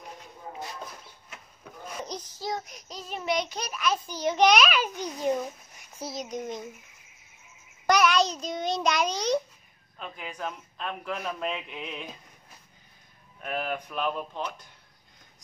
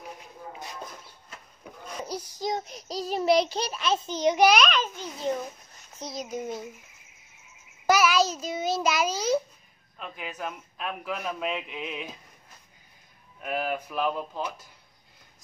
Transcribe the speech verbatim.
If you if you make it, I see you. Okay, I see you. See you doing. What are you doing, Daddy? Okay, so I'm I'm gonna make a, a flower pot.